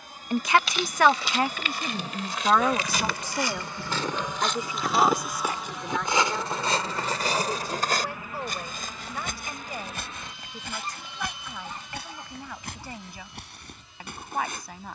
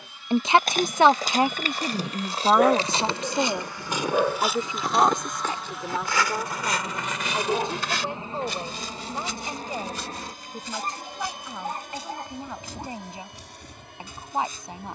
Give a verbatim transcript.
and kept himself carefully hidden in his burrow of soft soil, as if he half suspected the nightingale's coming. I will keep awake always, night and day, with my tooth-like eye ever looking out for danger. And quite so much.